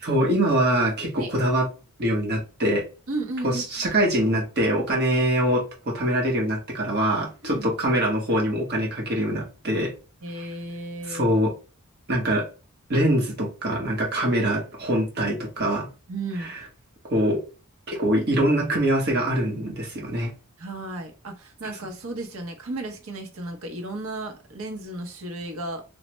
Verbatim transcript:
と、今は結構はい。こだわるようになって、うんうんこう、うん。社会人になってお金をこう貯められるようになってからは、ちょっとカメラの方にもお金かけるようになって、へえ。そう、なんかレンズとか、なんかカメラ本体とか、うん。こう、結構いろんな組み合わせがあるんですよね。はい。あ、なんかそうですよね。カメラ好きな人なんかいろんなレンズの種類が